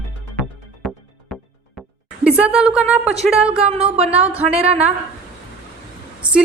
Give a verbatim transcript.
ડીસા તાલુકાના પછીડાલ ગામનો બનાવ ધાનેરાના